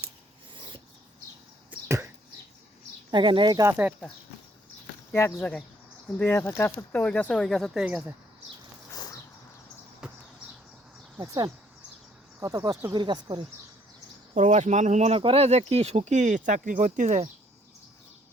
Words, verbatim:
এখানে এই গাছে একটা এক জায়গায়, কিন্তু এই গাছের তো ওই গাছে, ওই গাছের তো এই গাছে। দেখছেন কত কষ্ট করে কাজ করি। প্রবাস মানুষ মনে করে যে কি সুখী চাকরি করতেছে,